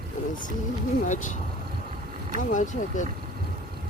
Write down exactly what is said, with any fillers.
Let's see how much, how much I could